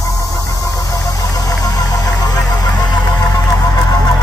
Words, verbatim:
(no speech)